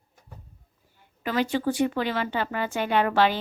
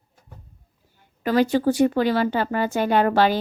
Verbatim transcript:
tomato কুচির পরিমাণটা আপনারা চাইলে আরও বাড়িয়ে